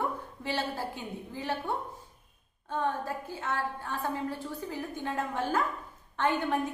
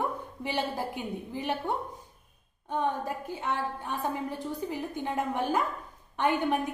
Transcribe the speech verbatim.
వీళ్ళకు దక్కింది. వీళ్ళకు దక్కి ఆ సమయంలో చూసి వీళ్ళు తినడం వల్ల ఐదు మంది